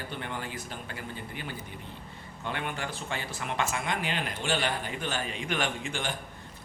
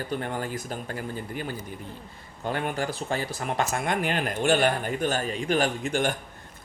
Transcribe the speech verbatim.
itu memang lagi sedang pengen menyendiri, menyendiri. Kalau memang ternyata sukanya itu sama pasangannya, nah udahlah, nah itulah, ya itulah, begitulah.